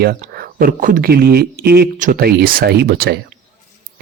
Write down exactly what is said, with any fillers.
और खुद के लिए एक चौथाई हिस्सा ही बचाया।